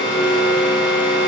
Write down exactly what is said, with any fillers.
(no speech)